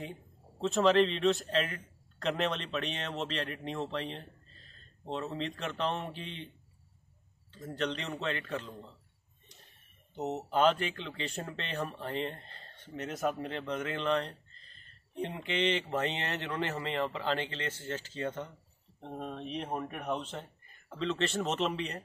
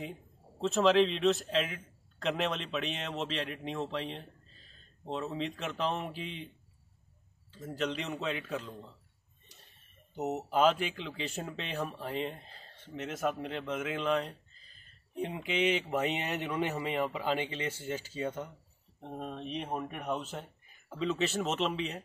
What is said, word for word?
थी। कुछ हमारी वीडियोस एडिट करने वाली पड़ी हैं, वो भी एडिट नहीं हो पाई हैं और उम्मीद करता हूँ कि जल्दी उनको एडिट कर लूँगा। तो आज एक लोकेशन पे हम आए हैं, मेरे साथ मेरे ब्रदर इन लॉ हैं, इनके एक भाई हैं जिन्होंने हमें यहाँ पर आने के लिए सजेस्ट किया था। ये हॉन्टेड हाउस है। अभी लोकेशन बहुत लंबी है,